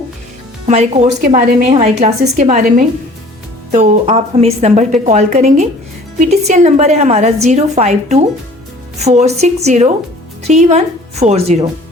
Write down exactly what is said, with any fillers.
हमारे कोर्स के बारे में, हमारी क्लासेस के बारे में, तो आप हमें इस नंबर पे कॉल करेंगे। P T C L number है हमारा zero five to four six zero three one four zero.